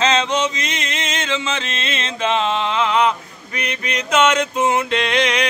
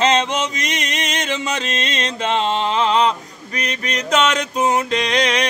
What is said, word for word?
है वो वीर मरींदा बीबी दर तूं डे